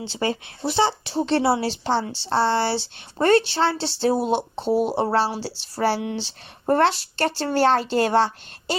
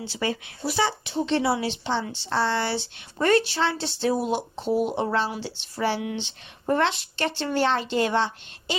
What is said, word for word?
with was that tugging on his pants as were it trying to still look cool around its friends, with Ash getting the idea that it